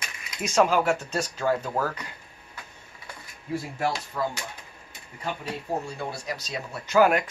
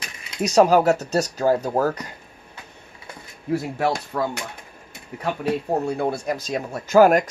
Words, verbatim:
He somehow got the disk drive to work using belts from the company formerly known as M C M Electronics.